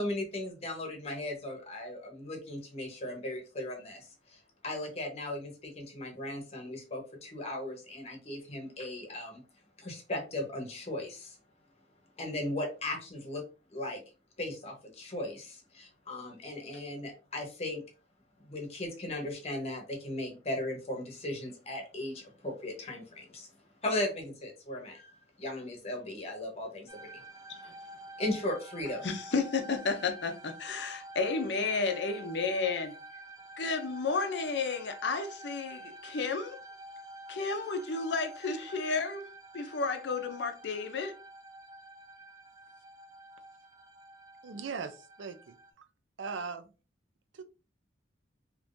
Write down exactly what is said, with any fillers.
So many things downloaded in my head, so I, I'm looking to make sure I'm very clear on this. I look at now, even speaking to my grandson, we spoke for two hours and I gave him a um, perspective on choice and then what actions look like based off of choice. Um, and, and I think when kids can understand that, they can make better informed decisions at age appropriate time frames. Hopefully that makes sense where I'm at. Y'all know me as L B. I love all things liberty. In short, freedom. Amen. Amen. Good morning. I see Kim. Kim, would you like to share before I go to Mark David? Yes, thank you. Uh, to